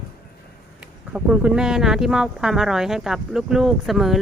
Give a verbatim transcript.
ขอบคุณคุณแม่นะที่มอบความอร่อยให้กับลูกๆเสมอ